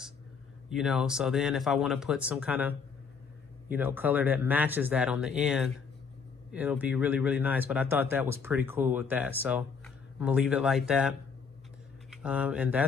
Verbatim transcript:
you know, so then if I want to put some kind of, you know, color that matches that on the end, it'll be really, really nice. But I thought that was pretty cool with that. So I'm gonna leave it like that. Um, and that's